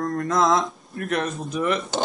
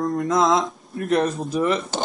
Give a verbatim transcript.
When we're not, you guys will do it.